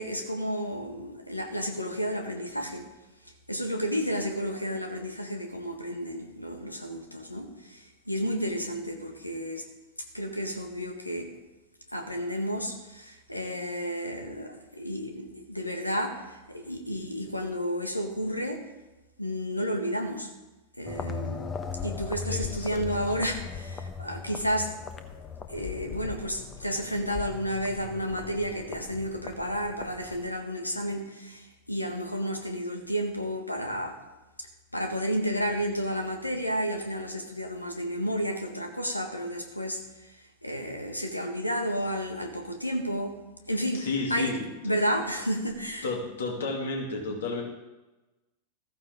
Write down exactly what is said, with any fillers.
es como la, la psicología del aprendizaje. Eso es lo que dice la psicología del aprendizaje de cómo aprenden los, los adultos, ¿no? Y es muy interesante porque es, creo que es obvio que aprendemos eh, y de verdad y, y cuando eso ocurre no lo olvidamos. Eh, y tú que estás estudiando ahora, quizás eh, bueno, pues te has enfrentado alguna vez a alguna materia que te has tenido que preparar para defender algún examen y a lo mejor no has tenido el tiempo para, para poder integrar bien toda la materia y al final has estudiado más de memoria que otra cosa, pero después eh, se te ha olvidado al, al poco tiempo. En fin, sí, hay, sí. ¿Verdad? Totalmente, totalmente.